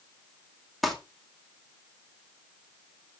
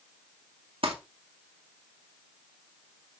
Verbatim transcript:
(no speech)